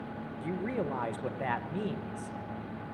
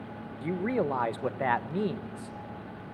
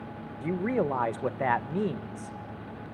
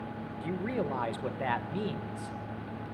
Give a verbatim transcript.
You realize what that means.